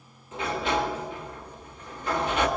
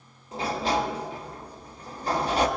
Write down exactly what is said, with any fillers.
(no speech)